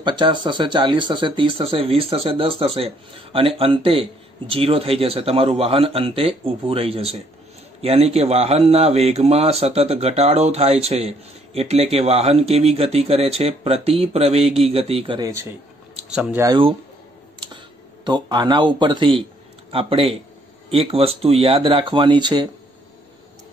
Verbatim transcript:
पचास थशे, चालीस थशे, तीस थशे, वीस थशे, दस थशे अने अंते जीरो थई जशे। तमारुं वाहन अंते ऊभुं रही जशे। यानी के वाहनना वेगमां सतत घटाडो थाय छे एटले के वाहन केवी गति करे छे? प्रति प्रवेगी गति करे छे। समजायुं? तो आना उपरथी आपणे एक वस्तु याद राखवानी छे